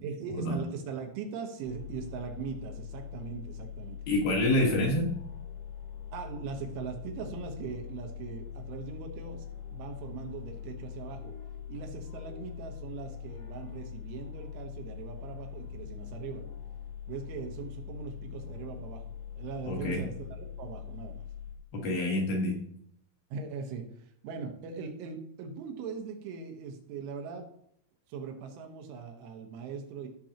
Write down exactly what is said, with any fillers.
Estalactitas y estalagmitas, exactamente, exactamente. ¿Y cuál es la diferencia? Ah, las estalactitas son las que, las que a través de un goteo van formando del techo hacia abajo, y las estalagmitas son las que van recibiendo el calcio de arriba para abajo y crecen hacia arriba. Ves que son, son como unos picos de arriba para abajo. Es la diferencia, de arriba para abajo, nada más. Ok, ahí entendí. Sí. Bueno, el, el, el punto es de que este, la verdad sobrepasamos a, al maestro y